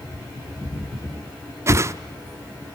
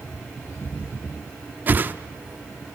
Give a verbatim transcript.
(no speech)